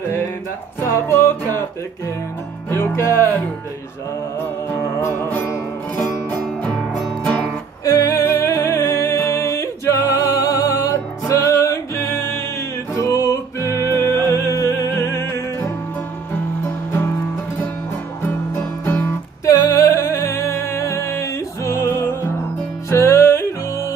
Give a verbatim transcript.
Essa boca pequena eu quero beijar. Índia, sangue tupi, tens o cheiro